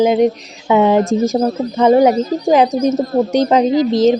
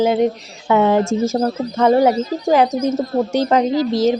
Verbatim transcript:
কালারের জিনিস আমার খুব ভালো লাগে, কিন্তু এতদিন তো পরতেই পারিনি। বিয়ের